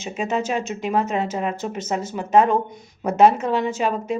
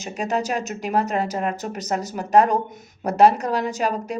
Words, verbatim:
શક્યતા છે। આ ચૂંટણીમાં ત્રણ હજાર આઠસો પિસ્તાલીસ મતદારો મતદાન કરવાના છે। આ વખતે